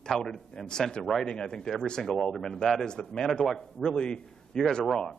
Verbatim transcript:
touted and sent to writing, I think, to every single alderman, and that is that Manitowoc really, you guys are wrong.